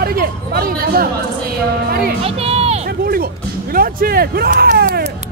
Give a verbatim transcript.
빠르게 빠르게 가자. 빠르게. 화이팅! 템포 올리고. 그렇지. 그래.